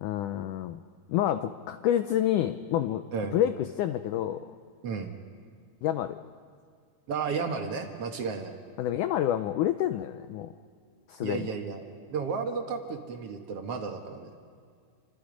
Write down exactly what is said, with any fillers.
うん、まあ僕確実に、まあ、もうブレイクしてんだけど、うん、ヤマル。ああヤマルね、間違いない。まあ、でもヤマルはもう売れてんだよね、もうすでに。いやいやいや、でもワールドカップって意味で言ったらまだだからね。